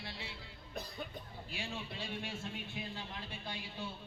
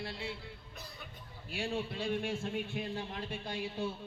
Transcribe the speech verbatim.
ಏನು ಬೆಳೆ ವಿಮೆ ಸಮೀಕ್ಷೆಯನ್ನ ಮಾಡಬೇಕಾಗಿತ್ತು.